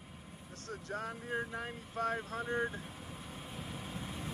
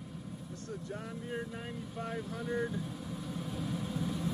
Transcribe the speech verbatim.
This is a John Deere ninety-five hundred